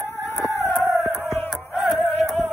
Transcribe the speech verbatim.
(no speech)